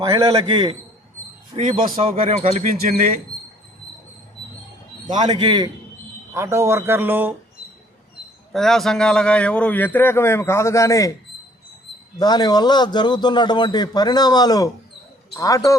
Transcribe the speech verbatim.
మహిళలకి free bus సౌకర్యం కల్పించింది. దానికి ఆటో వర్కర్లు, ప్రజా సంఘాలుగా ఎవరు వ్యతిరేకమేమి కాదు. కానీ దానివల్ల జరుగుతున్నటువంటి పరిణామాలు ఆటో